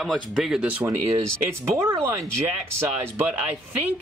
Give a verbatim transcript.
how much bigger this one is. It's borderline Jack size, but I think